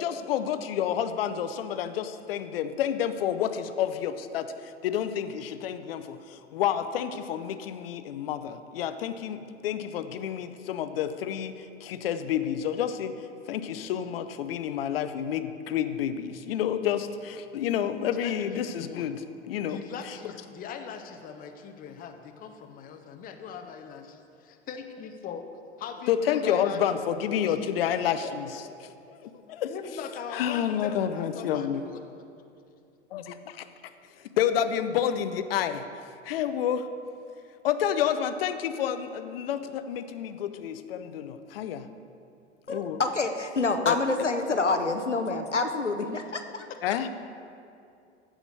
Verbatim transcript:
Just go, go to your husbands or somebody and just thank them. Thank them for what is obvious that they don't think you should thank them for. Wow, thank you for making me a mother. Yeah, thank you, thank you for giving me some of the three cutest babies. Or just say, thank you so much for being in my life. We make great babies. You know, just, you know, every, this is good, you know. The eyelashes, the eyelashes that my children have, they come from my husband. Me, I don't have eyelashes. Thank me for having... So thank your husband for giving your children eyelashes. Oh, Lord have mercy on me. They would have been burned in the eye. Hey, whoa. Or tell your husband, thank you for not making me go to a sperm donor. Hiya. Hey, okay, no, I'm going to say it to the audience. No, ma'am, absolutely not. Eh?